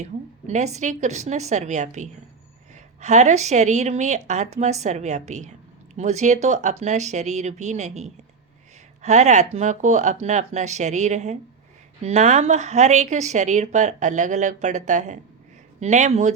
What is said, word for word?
हूँ न श्री कृष्ण सर्वव्यापी है। हर शरीर में आत्मा सर्वव्यापी है। मुझे तो अपना शरीर भी नहीं है। हर आत्मा को अपना अपना शरीर है। नाम हर एक शरीर पर अलग अलग पड़ता है। न मुझ